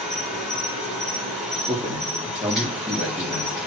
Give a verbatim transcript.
Okay, tell me, you might be next.